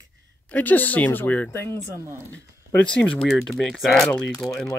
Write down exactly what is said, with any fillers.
It just seems weird. Things in them. But it seems weird to make so, that illegal and like